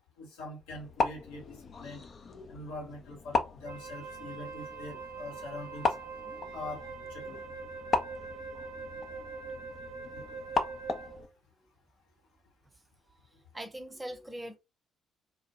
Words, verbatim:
Some can create a disciplined environment for themselves even if their uh, surroundings are chaotic. I think self create